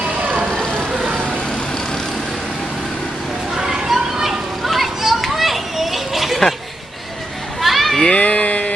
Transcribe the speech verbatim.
Yeay.